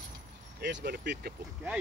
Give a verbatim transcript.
Ensimmäinen pitkä putki.